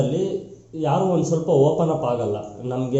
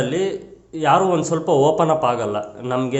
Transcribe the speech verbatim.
ಅಲ್ಲಿ ಯಾರು ಒಂದು ಸ್ವಲ್ಪ ಓಪನ್ ಅಪ್ ಆಗಲ್ಲ. ನಮಗೆ